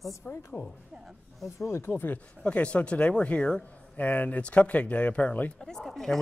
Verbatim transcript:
That's very cool. Yeah. That's really cool for you. Okay, so today we're here, and it's Cupcake Day, apparently. It is Cupcake Day.